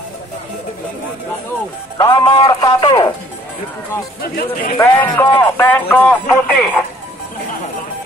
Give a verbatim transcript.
Nomor satu, bengkok bengkok putih.